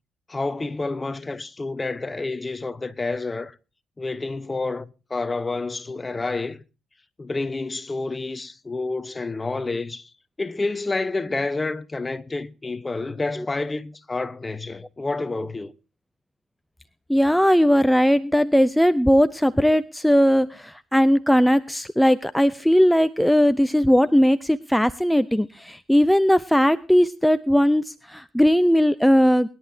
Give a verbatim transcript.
How people must have stood at the edges of the desert, waiting for caravans to arrive, bringing stories, goods, and knowledge. It feels like the desert connected people despite its hard nature. What about you? Yeah, you are right. The desert both separates uh, and connects. Like, I feel like uh, this is what makes it fascinating. Even the fact is that once green mill, uh,